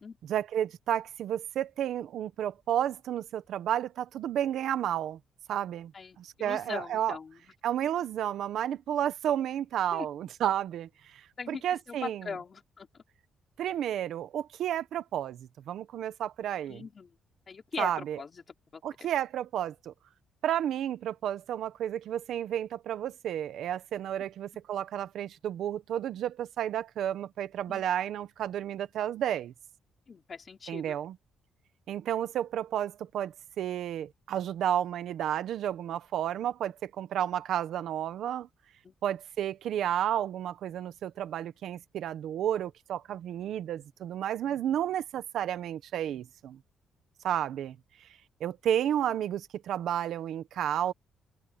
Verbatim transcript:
Hum. De acreditar que se você tem um propósito no seu trabalho, tá tudo bem ganhar mal, sabe. É Acho que é ilusão é é a então. é uma ilusão, uma manipulação mental, sabe. Pra Porque enriquecer o assim, patrão. primeiro, o que é propósito? Vamos começar por aí, Uhum. Aí o que é sabe. propósito pra O que você? é propósito? Pra mim, propósito é uma coisa que você inventa pra você, é a cenoura que você coloca na frente do burro todo dia pra sair da cama, pra ir Hum. trabalhar e não ficar dormindo até às dez, Sim, faz sentido. entendeu. Então o seu propósito pode ser ajudar a humanidade de alguma forma, pode ser comprar uma casa nova, Hum. pode ser criar alguma coisa no seu trabalho que é inspirador ou que toca vidas e tudo mais, mas não necessariamente é isso, sabe. Eu tenho amigos que trabalham em cau